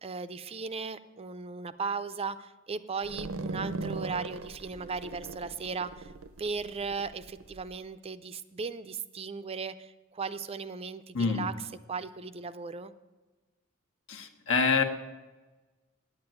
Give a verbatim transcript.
ehm, di fine, un una pausa e poi un altro orario di fine, magari verso la sera, per effettivamente dis ben distinguere quali sono i momenti di Mh. relax e quali quelli di lavoro? Ehm